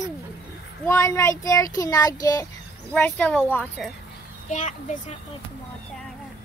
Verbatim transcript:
One right there cannot get rest of the water. Yeah, but it's not like the water.